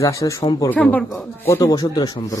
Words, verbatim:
আসলে সম্পর্ক সম্পর্ক কত বছর ধরে সম্পর্ক?